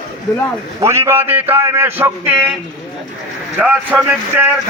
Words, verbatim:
পুঁজিবাদী কায়েমের শক্তি যা শ্রমিকদের